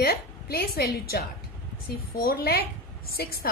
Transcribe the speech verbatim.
Here place value chart. See four lakh six thousand.